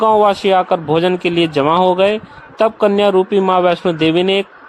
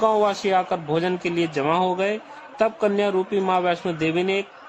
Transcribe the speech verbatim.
गांववासी आकर भोजन के लिए जमा हो गए। तब कन्या रूपी मां वैष्णो देवी ने